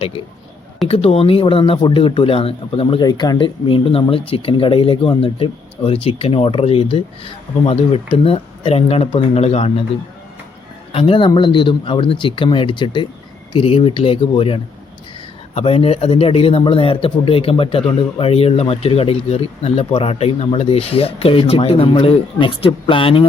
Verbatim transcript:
ഒറ്റയ്ക്ക്. എനിക്ക് തോന്നി ഇവിടെ നിന്നാൽ ഫുഡ് കിട്ടൂലാന്ന്. അപ്പോൾ നമ്മൾ കഴിക്കാണ്ട് വീണ്ടും നമ്മൾ ചിക്കൻ കടയിലേക്ക് വന്നിട്ട് ഒരു ചിക്കൻ ഓർഡർ ചെയ്ത് അപ്പം അത് വെട്ടുന്ന രംഗമാണ് ഇപ്പോൾ നിങ്ങൾ കാണുന്നത്. അങ്ങനെ നമ്മൾ എന്ത് ചെയ്തു, അവിടുന്ന് ചിക്കൻ മേടിച്ചിട്ട് തിരികെ വീട്ടിലേക്ക് പോരുകയാണ്. അപ്പോൾ അതിൻ്റെ അതിൻ്റെ ഇടയിൽ നമ്മൾ നേരത്തെ ഫുഡ് കഴിക്കാൻ പറ്റാത്തതുകൊണ്ട് വഴിയുള്ള മറ്റൊരു കടയിൽ കയറി നല്ല പൊറാട്ടയും നമ്മളെ ദേശീയ കഴിച്ചിട്ട് നമ്മൾ നെക്സ്റ്റ് പ്ലാനിങ്